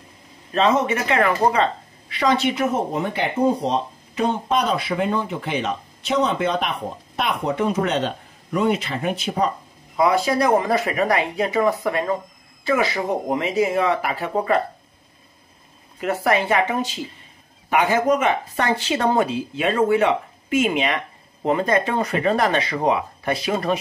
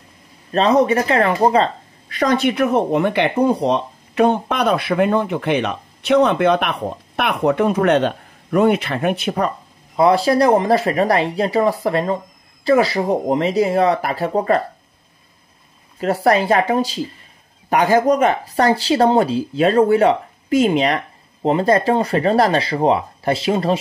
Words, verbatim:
然后给它盖上锅盖，上气之后我们改中火蒸八到十分钟就可以了，千万不要大火，大火蒸出来的容易产生气泡。好，现在我们的水蒸蛋已经蒸了四分钟，这个时候我们一定要打开锅盖，给它散一下蒸汽。打开锅盖散气的目的也是为了避免我们在蒸水蒸蛋的时候啊，它形成